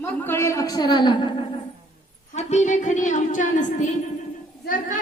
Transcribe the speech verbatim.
मग कळेल अक्षराला. हाती लेखणी आमच्या नसते, जर का